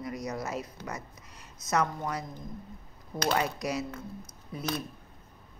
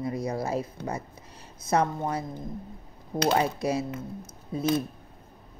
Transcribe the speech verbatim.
real life, but someone who I can live